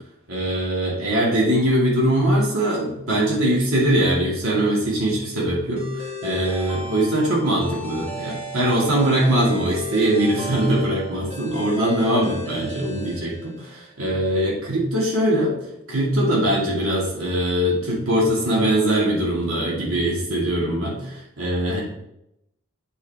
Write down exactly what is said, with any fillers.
Ee, eğer dediğin gibi bir durum varsa bence de yükselir yani. Yükselmemesi için hiçbir sebep yok. Ee, o yüzden çok mantıklı. Yani ben olsam bırakmazdım o isteği. Eminim sen de bırakmazdın. Oradan devam et bence. Onu diyecektim. Ee, kripto şöyle. Kripto da bence biraz e, Türk borsasına benzer bir durumda gibi hissediyorum ben. Ee,